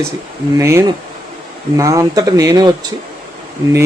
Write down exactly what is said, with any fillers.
నేను నా అంతటా నేనే వచ్చి